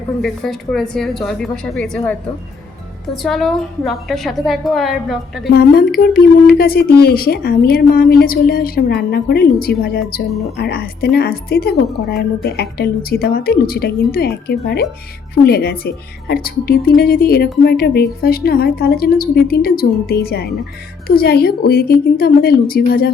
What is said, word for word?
এখন ব্রেকফাস্ট করেছে, জল পিপাসা পেয়েছে হয়তো। তো চলো ব্লগটার সাথে থাকো আর ব্লগটা মামামকে ওর পিমুনির কাছে দিয়ে এসে আমি আর মা মিলে চলে আসলাম রান্নাঘরে লুচি ভাজার জন্য। আর আসতে না আসতেই দেখো কড়াইয়ের মধ্যে একটা লুচি দেওয়াতে লুচিটা কিন্তু একেবারে ফুলে গেছে। আর ছুটির দিনে যদি এরকম একটা ব্রেকফাস্ট না হয় তাহলে যেন ছুটির দিনটা জমতেই যায় না। তো যাই হোক ওইদিকে কিন্তু আমাদের লুচি ভাজা